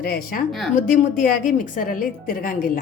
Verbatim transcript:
ರೇಷ ಮುದ್ದಿ ಮುದ್ದಿಯಾಗಿ mixer ಅಲ್ಲಿ ತಿರ್ಗಂಗಿಲ್ಲ.